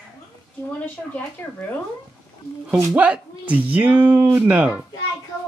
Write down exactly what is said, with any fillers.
Do you want to show Jack your room? What do you know?